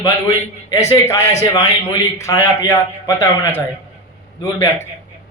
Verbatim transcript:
बंद हुई, ऐसे काया से वाणी बोली, खाया पिया पता होना चाहिए, दूर बैठ।